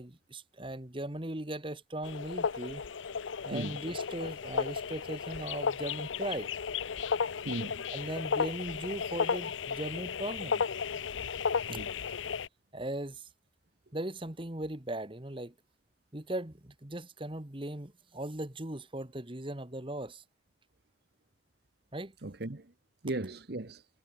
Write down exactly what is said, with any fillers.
and Germany will get a strong military and restore uh, restoration of German pride, and then blaming Jew for the German problem as there is something very bad. You know, like we can just cannot blame all the Jews for the reason of the loss, right? Okay. Yes, yes.